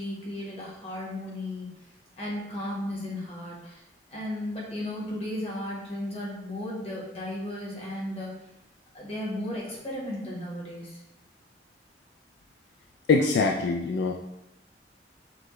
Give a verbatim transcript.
created a harmony and calmness in heart. And but you know today's art trends are more di- diverse and uh, they are more experimental nowadays. Exactly, you know.